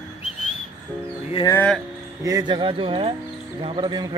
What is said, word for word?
ये है ये जगह जो है जहाँ पर अभी हम